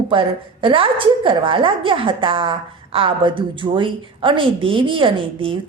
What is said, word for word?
ઉપર રાજ્ય કરવા લાગ્યા હતા. આ બધું જોઈ અને દેવી અને દેવ